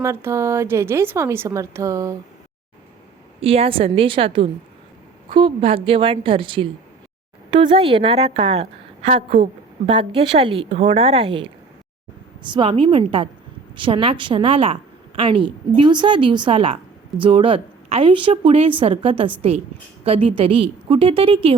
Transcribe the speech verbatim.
समर्थ. जय जय स्वामी समर्थ. या संदेशातून खूप भाग्यवान ठरशील. तुझा येणारा काळ हा खूप भाग्यशाली होणार आहे. स्वामी म्हणतात, क्षणाक्षणाला आणि दिवसादिवसाला जोडत आयुष्य पुढे सरकत असते. कधीतरी कुठेतरी